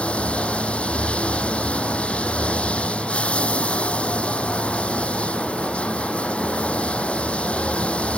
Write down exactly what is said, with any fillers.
(no speech)